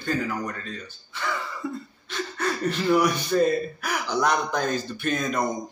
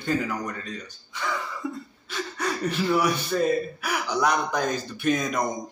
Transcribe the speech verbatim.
depending on what it is. You know what I'm saying? A lot of things depend on